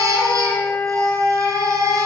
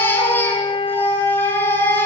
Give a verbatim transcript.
(no speech)